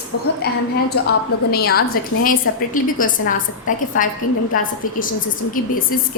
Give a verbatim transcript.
बहुत अहम है जो आप लोगों ने याद रखने हैं। सेपरेटली भी क्वेश्चन आ सकता है कि फाइव किंगडम क्लासिफिकेशन सिस्टम की बेसिस